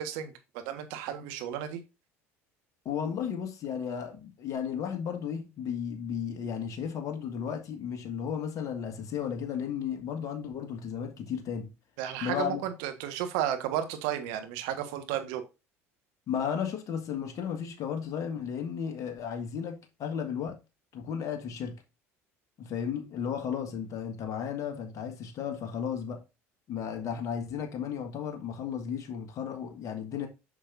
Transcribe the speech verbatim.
تيستنج ما دام انت حابب الشغلانه دي؟ والله بص يعني، يعني الواحد برضو ايه بي بي يعني شايفها برضو دلوقتي مش اللي هو مثلا الأساسية ولا كده، لأن برضو عنده برضو التزامات كتير تاني. يعني حاجه بمعنى، ممكن ت- تشوفها كبارت تايم، يعني مش حاجه فول تايم جوب. ما أنا شفت، بس المشكلة ما فيش كبارت تايم، لأن آه، عايزينك أغلب الوقت تكون قاعد في الشركة. فاهمني؟ اللي هو خلاص انت انت معانا، فانت عايز تشتغل فخلاص بقى. ما ده احنا عايزينك كمان يعتبر مخلص جيش ومتخرج، يعني الدنيا